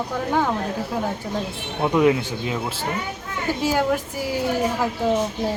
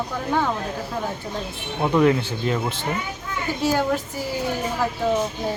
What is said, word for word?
করে না আমাদেরকে ফেলায় চলে গেছে। কতদিন এসে বিয়ে করছে? বিয়ে করছি হয়তো